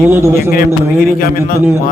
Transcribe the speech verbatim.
എങ്ങനെ പ്രതികരിക്കാമെന്ന്